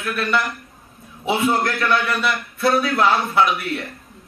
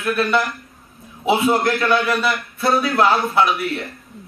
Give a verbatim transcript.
ਦਿੰਦਾ, ਉਸ ਤੋਂ ਅੱਗੇ ਚਲਾ ਜਾਂਦਾ, ਫਿਰ ਉਹਦੀ ਵਾਗ ਫੜਦੀ ਹੈ।